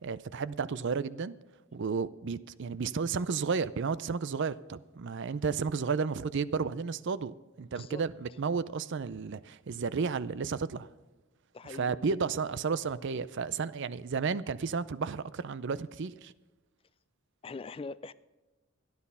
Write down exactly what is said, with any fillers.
آه، الفتحات بتاعته صغيره جدا، وبيت يعني بيصطاد السمك الصغير، بيموت السمك الصغير. طب ما انت السمك الصغير ده المفروض يكبر وبعدين نصطاده، انت كده بالظبط. بتموت اصلا ال- الزريعه اللي لسه هتطلع. ده حقيقي. فبيقطع ث- اثاره السمكيه. فسن يعني زمان كان في سمك في البحر اكتر عن دلوقتي بكتير. احنا احنا